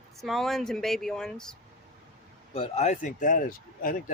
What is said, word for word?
Small ones and baby ones. But I think that is, I think that